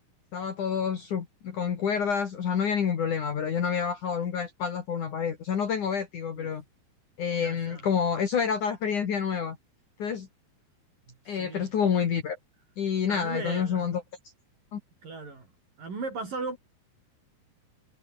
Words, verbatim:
Estaba todo su- con cuerdas, o sea, no había ningún problema, pero yo no había bajado nunca de espaldas por una pared. O sea, no tengo vértigo, pero Ya, eh, ya. como eso era otra experiencia nueva. Entonces, eh, pero Sí. estuvo muy deeper. Y A mí nada, y me, comimos un montón de... claro, a mí me pasó algo